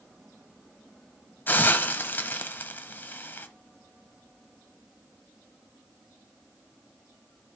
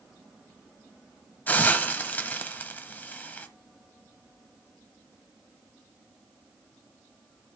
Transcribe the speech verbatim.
(no speech)